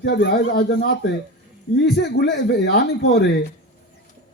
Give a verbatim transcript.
Tiada, ada nate. Isi gule be, ani pore.